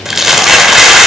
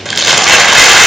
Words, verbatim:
(no speech)